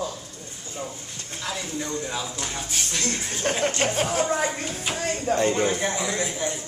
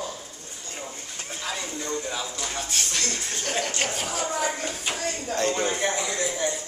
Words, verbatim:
I didn't know that I was going to have to sing today. All right, you sang that. How you doing?